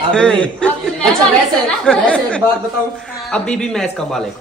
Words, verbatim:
अच्छा वैसे वैसे एक बात बताऊं, अभी भी मैं इसका मालिक